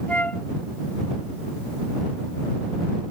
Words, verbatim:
(no speech)